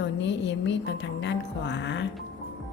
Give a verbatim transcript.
ตอนนี้เอียงมีดมาทางด้านขวา